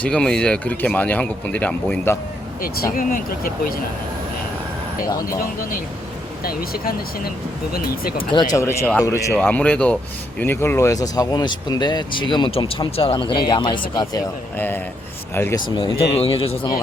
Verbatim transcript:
지금은 이제 그렇게 많이 한국 분들이 안 보인다? 네, 지금은 그렇게 보이진 않아요. 네. 어느 정도는 일단 의식하시는 부분은 있을 것 같아요. 그렇죠, 그렇죠. 네. 아, 그렇죠. 아무래도 유니클로에서 사고는 싶은데 지금은 좀 참자라는 그런 네, 게 아마 있을 것 같아요. 예. 네. 알겠습니다. 인터뷰 네. 응해주셔서 너무